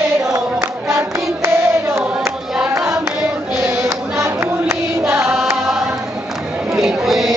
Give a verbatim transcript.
Carpintero, llámame una pulida.